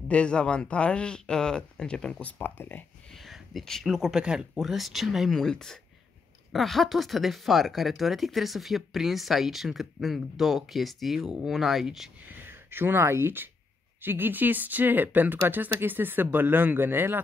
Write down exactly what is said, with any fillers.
dezavantaj, uh, începem cu spatele. Deci lucrul pe care îl urăsc cel mai mult, rahatul ăsta de far, care teoretic trebuie să fie prins aici în, în două chestii, una aici și una aici. Și ghiciți ce? Pentru că această chestie se bălângăne la